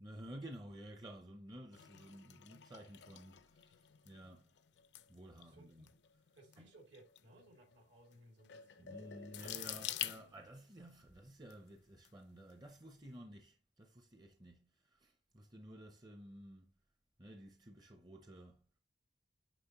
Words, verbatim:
Na, genau, ja klar, so, ne, das ist so ein Zeichen von ja, Wohlhabenden. Prestigeobjekt, ne? So nach, nach außen hin so. Ja, ja, ja. Ah, das ist ja, das ist ja das ist spannend. Das wusste ich noch nicht. Das wusste ich echt nicht. Ich wusste nur, dass ähm, ne, dieses typische rote